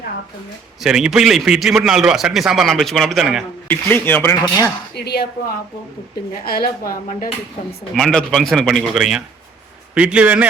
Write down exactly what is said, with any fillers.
சரிங்க. இப்போ இல்லை, இப்போ இட்லி மட்டும் நாலு ரூபா, சட்னி சாம்பார் நம்ம வச்சுக்கணும், அப்படி தானுங்க? இட்லி அப்புறம் என்ன சொன்னீங்க? இடியாப்பம், ஆப்பம், புட்டுங்க, அதெல்லாம் மண்டபத்துக்கு ஃபங்க்ஷன் மண்டபத்து ஃபங்க்ஷனுக்கு பண்ணி கொடுக்குறீங்க. இப்போ இட்லி வேணும்